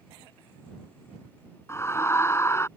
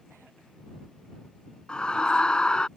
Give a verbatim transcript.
(no speech)